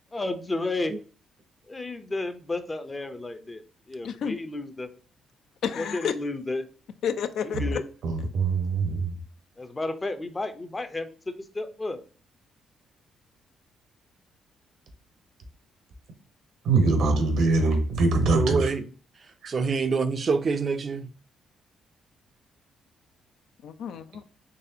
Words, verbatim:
Oh, Jermaine, he done bust out laughing like that. Yeah, for me, he lose that. What did he lose that? He's good. As a matter of fact, we might we might have took a step further. I think he's about to bed and be productive. Wait. So he ain't doing his showcase next year? Mm-hmm.